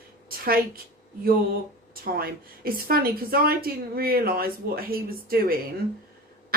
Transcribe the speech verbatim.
Take your time. It's funny because I didn't realise what he was doing